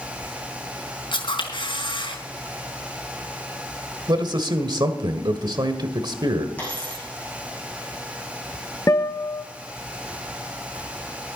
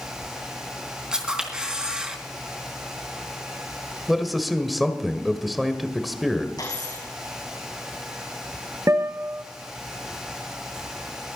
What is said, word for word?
Let us assume something of the scientific spirit.